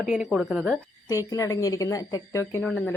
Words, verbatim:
protein കൊടുക്കുന്നത് തേക്കിലടങ്ങിയിരിക്കുന്ന ടെക്ടോക്യുനോൺ എന്ന